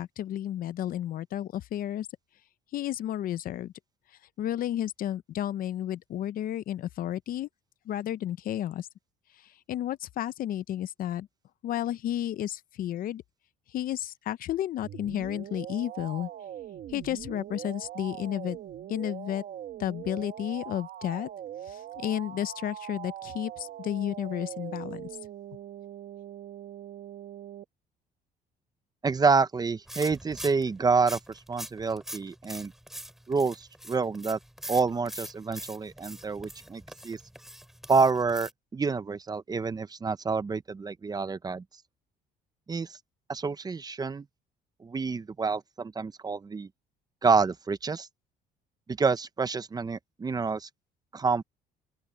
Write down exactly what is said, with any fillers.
actively meddle in mortal affairs, he is more reserved, ruling his dom- domain with order and authority rather than chaos. And what's fascinating is that while he is feared, he is actually not inherently evil. He just represents the inevit- inevitability of death and the structure that keeps the universe in balance. Exactly. Hades is a god of responsibility and rules realm that all mortals eventually enter, which makes his power universal, even if it's not celebrated like the other gods. His association with wealth, sometimes called the god of riches, because precious mani- minerals come